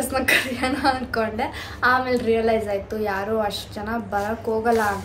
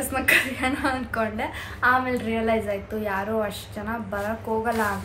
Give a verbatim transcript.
ಕರೆಯೋಣ ಅಂದ್ಕೊಂಡೆ. ಆಮೇಲೆ ರಿಯಲೈಸ್ ಆಯಿತು ಯಾರೂ ಅಷ್ಟು ಜನ ಬರೋಕ್ಕೆ ಹೋಗಲ್ಲ